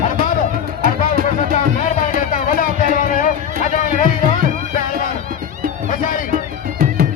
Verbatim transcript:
अरबाब अरबाब को सच्चा मेहरबान करता बड़ा पहलवान है अजय रवि पहलवान हजारी